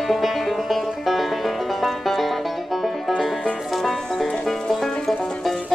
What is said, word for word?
(no speech)